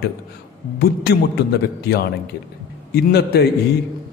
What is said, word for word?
ബുദ്ധിമുട്ടുന്ന വ്യക്തിയാണെങ്കിൽ ഇന്നത്തെ ഈ